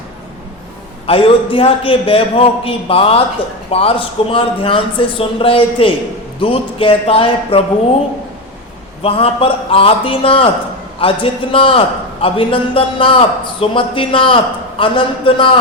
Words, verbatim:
अयोध्या के वैभव की बात पार्श कुमार ध्यान से सुन रहे थे। दूत कहता है, प्रभु वहां पर आदिनाथ, अजितनाथ, अभिनंदननाथ, सुमतिनाथ, अनंतनाथ